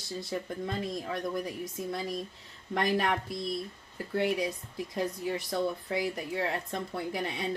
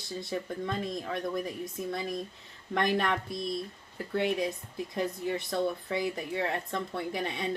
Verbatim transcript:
relationship with money, or the way that you see money, might not be the greatest, because you're so afraid that you're at some point going to end